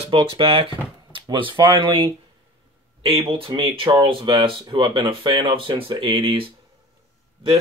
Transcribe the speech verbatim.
books back, was finally able to meet Charles Vess, who I've been a fan of since the eighties.